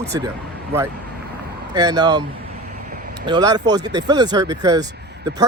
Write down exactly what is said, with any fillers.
to them, right? And, um, you know, a lot of folks get their feelings hurt because the person